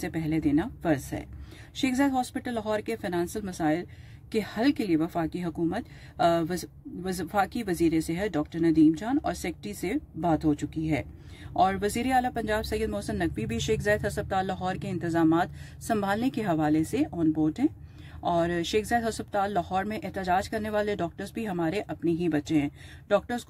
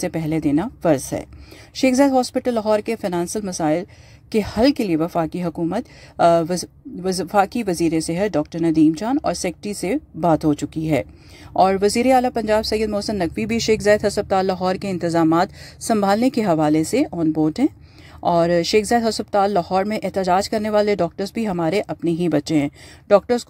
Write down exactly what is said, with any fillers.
से पहले देना फ़र्ज है। शेख ज़ायद हॉस्पिटल लाहौर के फाइनेंशियल मसाइल के हल के लिए वफाकी हुकूमत वज, वफाकी वज़ीर सेहत डॉक्टर नदीम जान और सेक्रेटरी से बात हो चुकी है और वज़ीर आला पंजाब सैयद मोहसिन नकवी भी शेख ज़ायद हस्पताल लाहौर के इंतजामात संभालने के हवाले से ऑन बोर्ड हैं और शेख ज़ायद हस्पताल लाहौर में एहतजाज करने वाले डॉक्टर्स भी हमारे अपने ही बच्चे हैं। डॉक्टर्स